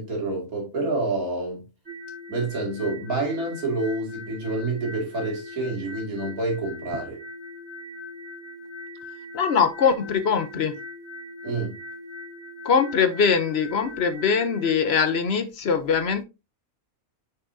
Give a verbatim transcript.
Interrompo, però nel senso Binance lo usi principalmente per fare exchange, quindi non puoi comprare. No, no, compri, compri. Mm. Compri e vendi, compri e vendi e all'inizio ovviamente